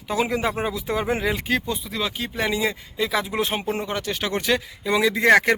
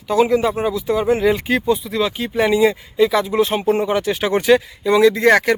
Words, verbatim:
তখন কিন্তু আপনারা বুঝতে পারবেন রেল কী প্রস্তুতি বা কী প্ল্যানিংয়ে এই কাজগুলো সম্পন্ন করার চেষ্টা করছে। এবং এদিকে একের